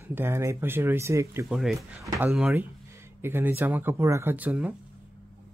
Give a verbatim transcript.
দেন এই পাশে রয়েছে একটি করে আলমারি, এখানে জামা কাপড় রাখার জন্য।